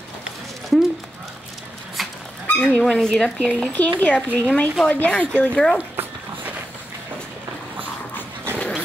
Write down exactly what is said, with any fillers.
Hmm? You want to get up here? You can't get up here. You might fall down, silly girl.